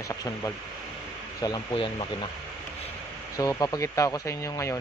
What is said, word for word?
suction valve. Isa lang po yan makina. So papakita ko sa inyo ngayon